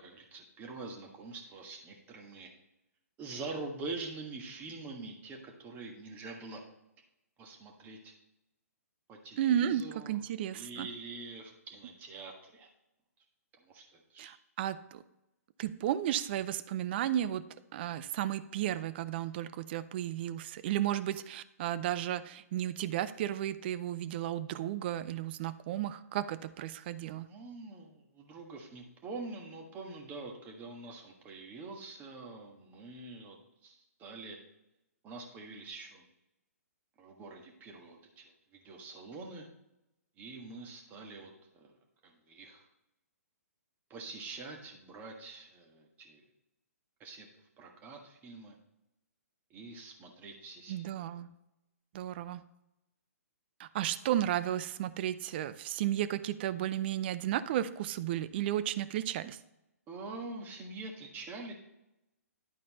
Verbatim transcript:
как говорится, первое знакомство с некоторыми зарубежными фильмами, те, которые нельзя было посмотреть по М, как телевизору интересно. или в кинотеатре. Вот. Потому что это ж А т ты помнишь свои воспоминания, вот, а, самые первые, когда он только у тебя появился? Или, может быть, а, даже не у тебя впервые ты его увидела, а у друга или у знакомых? Как это происходило? Ну, у другов не помню, но помню, да, вот когда у нас он появился, мы вот стали у нас появились еще в городе первые вот эти вот видеосалоны, и мы стали вот, э, как бы их посещать, брать, э, эти кассеты в прокат, фильмы и смотреть все серии. Да, здорово. А что нравилось смотреть? Э, в семье какие-то более-менее одинаковые вкусы были или очень отличались? А, в семье отличались.